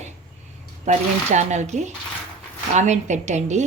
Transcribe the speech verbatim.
పర్వీన్ ఛానల్కి కామెంట్ పెట్టండి.